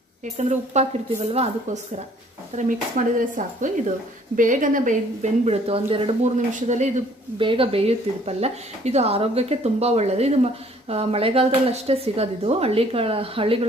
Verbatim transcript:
ಯಾಕಂದರೆ ಉಪ್ಪು ಹಾಕಿರ್ತೀವಲ್ವ ಅದಕ್ಕೋಸ್ಕರ ಆ ಥರ ಮಿಕ್ಸ್ ಮಾಡಿದರೆ ಸಾಕು. ಇದು ಬೇಗನೆ ಬೇಯ್ ಬೆಂದ್ಬಿಡುತ್ತೆ. ಒಂದು ಎರಡು ಮೂರು ನಿಮಿಷದಲ್ಲಿ ಇದು ಬೇಗ ಬೇಯುತ್ತಿದ್ದು ಪಲ್ಯ. ಇದು ಆರೋಗ್ಯಕ್ಕೆ ತುಂಬ ಒಳ್ಳೆಯದು. ಇದು ಮಳೆಗಾಲದಲ್ಲಿ ಅಷ್ಟೇ ಸಿಗೋದಿದು. ಹಳ್ಳಿಗಳ ಹಳ್ಳಿಗಳ